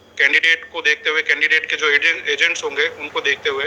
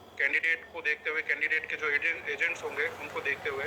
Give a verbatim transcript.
candidate को देखते हुए, कैंडिडेट के जो एजेंट एजेंट्स होंगे उनको देखते हुए